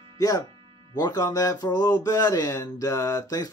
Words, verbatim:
yeah, work on that for a little bit, and uh, thanks